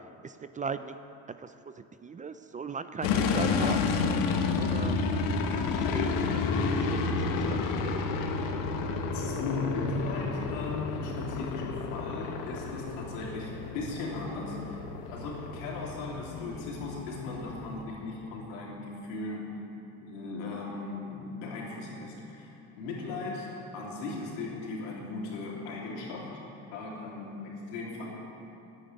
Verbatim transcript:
Ist Mitleid nicht etwas Positives? Soll man kein Mitleid haben? Ein bisschen anders. Also Kernaussage des Stoizismus ist man, dass man sich nicht von seinen Gefühlen ähm, beeinflussen lässt. Mitleid an sich ist definitiv eine gute Eigenschaft. Da kann extrem